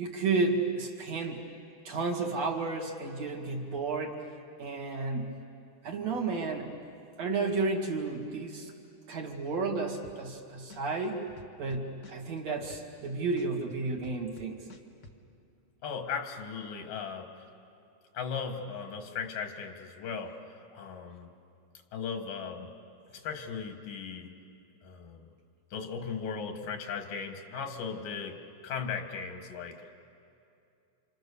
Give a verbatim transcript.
you could spend tons of hours and you don't get bored. And I don't know, man. I don't know if you're into this kind of world as, as, as I, but I think that's the beauty of the video game things. Oh, absolutely. Uh, I love uh, those franchise games as well. Um, I love, um, especially the uh, those open world franchise games, and also the combat games like